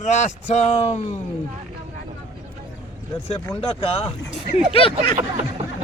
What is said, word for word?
రాష్ట్రం ఎంతసేపు ఉండక